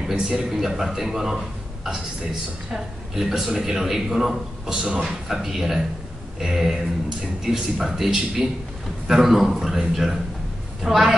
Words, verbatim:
I pensieri quindi appartengono a se stesso, certo. E le persone che lo leggono possono capire, eh, sentirsi partecipi, però non correggere. Provare